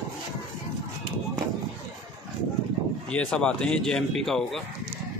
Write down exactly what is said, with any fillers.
ये सब आते हैं, जे एम पी का होगा।